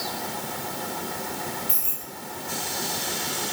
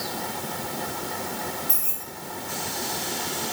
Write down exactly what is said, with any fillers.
(no speech)